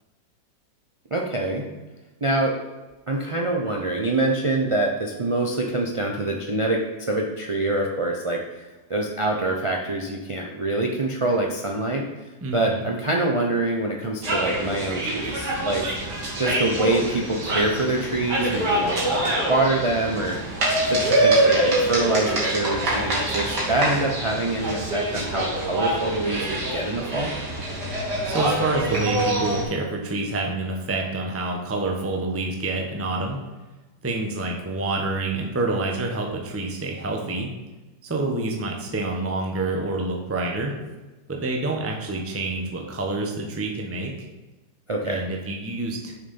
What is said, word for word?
Okay. Now, I'm kind of wondering, you mentioned that this mostly comes down to the genetics of a tree, or of course, like those outdoor factors you can't really control, like sunlight. But I'm Mhm. kind of wondering when it comes to like my own trees, like, does the way people care for their trees, maybe like how they water them or the potentially adding fertilizers or returning usage, should that end up having any effect on how colorful the leaves will get in the fall? So, as far as the way people care for trees having an effect on how colorful the leaves get in autumn, things like watering and fertilizer help a tree stay healthy, so the leaves might stay on longer or look brighter, but they don't actually change what colors the tree can make. Okay. And if you used